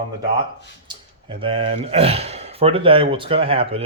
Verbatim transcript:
on the dot. And then for today, what's going to happen